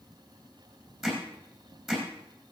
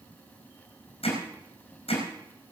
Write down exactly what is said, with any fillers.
(no speech)